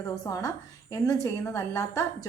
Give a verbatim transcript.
ദിവസമാണ്. എന്നും ചെയ്യുന്നതല്ലാത്ത